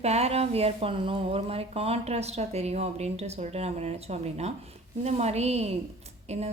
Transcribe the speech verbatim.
பேராக வியர் பண்ணணும், ஒரு மாதிரி கான்ட்ராஸ்ட்டாக தெரியும் அப்படின்ட்டு சொல்லிட்டு நம்ம நினச்சோம் அப்படின்னா இந்த மாதிரி என்ன